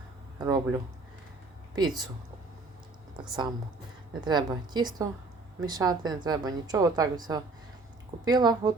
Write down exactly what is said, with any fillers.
роблю піцу. Так само. Не треба тісто мішати, не треба нічого. Так все купила,